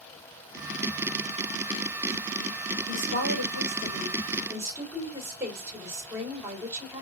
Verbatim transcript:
He swallowed hastily, and stooping his face to the spring by which he had